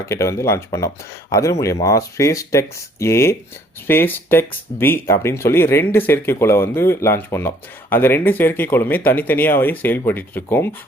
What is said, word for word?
ராக்கெட்டை வந்து லான்ச் பண்ணோம். அதன் மூலயமா ஸ்பேஸ் டெக்ஸ் ஏ, ஸ்பேஸ் டெக்ஸ் பி அப்படின்னு சொல்லி ரெண்டு செயற்கைக்கோளை வந்து லான்ச் பண்ணோம். அந்த ரெண்டு செயற்கைக்கோளுமே தனித்தனியாகவே செயல்பட்டு இருக்கும்.